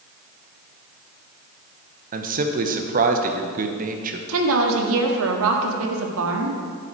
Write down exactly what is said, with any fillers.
I'm simply surprised at your good nature. ten dollars a year for a rock as big as a barn?